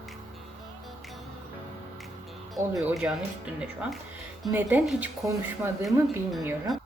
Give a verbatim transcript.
oluyor ocağın üstünde şu an. Neden hiç konuşmadığımı bilmiyorum.